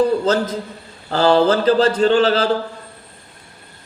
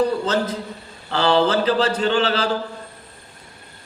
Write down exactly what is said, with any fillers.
one one के बाद zero लगा दो,